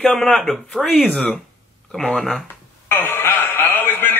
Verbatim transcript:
coming out the freezer. Come on now. Oh, I, I always been